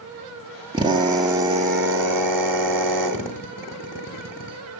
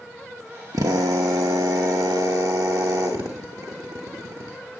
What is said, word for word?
(no speech)